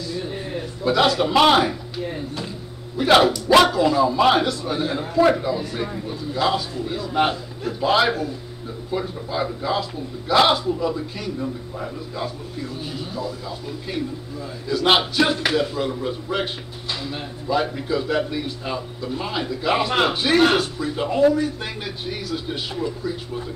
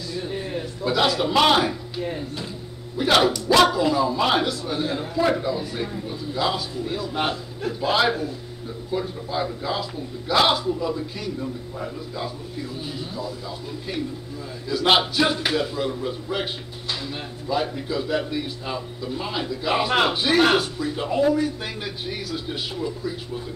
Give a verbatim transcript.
Yes. But that's the mind. Yes. We got to work on our mind. This and, and the point that I was making was the gospel is not the Bible. According to the Bible, the gospel, the gospel of the kingdom, the Bible is the gospel of the kingdom, mm-hmm. Jesus called the gospel of the kingdom, right. It's not just the death, burial, and resurrection, Amen. Right? Because that leaves out the mind. The gospel of Jesus preached, the only thing that Jesus, Yeshua, preached was the